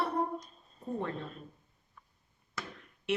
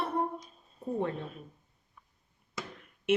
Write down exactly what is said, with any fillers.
кольору. І